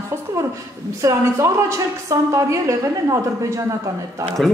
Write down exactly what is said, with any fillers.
Խոսքը որ սրանից առաջ էլ քսան տարի էլ եղել են ադրբեջանական այդ տարածքը։